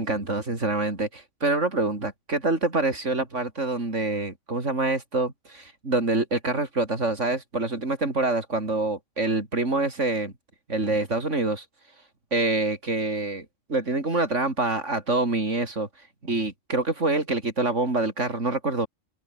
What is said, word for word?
encantó, sinceramente. Pero una pregunta, ¿qué tal te pareció la parte donde, ¿cómo se llama esto? Donde el, el carro explota, o sea, ¿sabes? Por las últimas temporadas, cuando el primo ese, el de Estados Unidos, eh, que le tienen como una trampa a Tommy y eso, y creo que fue él que le quitó la bomba del carro, no recuerdo.